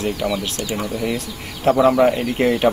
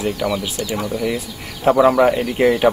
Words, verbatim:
Project আমাদের সেটের মতো হয়ে গেছে। তারপর আমরা এদিকে এটা